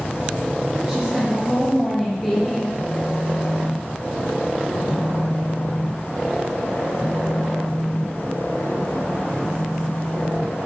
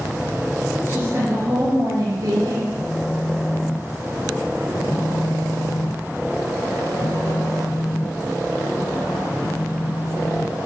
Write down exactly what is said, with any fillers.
She spent the whole morning baking.